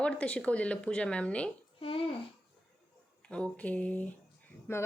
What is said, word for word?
आवडतं शिकवलेलं पूजा मॅमने? ओके. मग